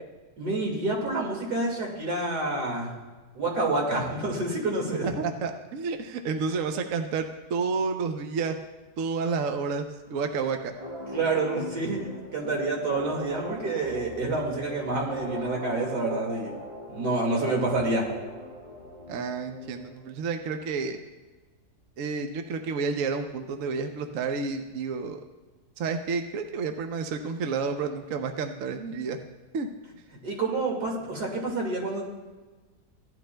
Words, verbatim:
Me iría por la música de Shakira Waka Waka, no sé si conoces. Entonces vas a cantar todos los días, todas las horas, Waka Waka. Claro, sí, cantaría todos los días porque es la música que más me viene a la cabeza, ¿verdad? Y no, no se me pasaría. Ah, entiendo. Yo también creo que, eh, yo creo que voy a llegar a un punto donde voy a explotar y digo, ¿sabes qué? Creo que voy a permanecer congelado para nunca más cantar en mi vida. ¿Y cómo pasa? O sea, ¿qué pasaría cuando